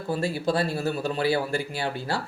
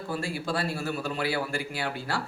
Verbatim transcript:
வந்து இப்போ தான் நீங்கள் வந்து முதல் முறையாக வந்திருக்கீங்க அப்படின்னா